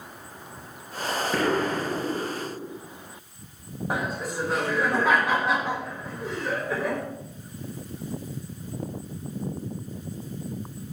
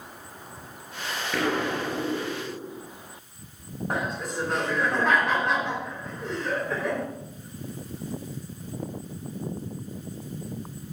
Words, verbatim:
(no speech)